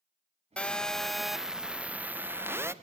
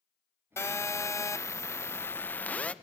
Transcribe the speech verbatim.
(no speech)